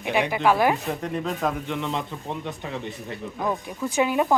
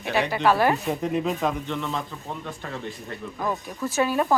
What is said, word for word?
এটা একটা কালার খুচরাতে নেবেন তাদের জন্য মাত্র পঞ্চাশ টাকা বেশি থাকবে ওকে খুচরা নিলে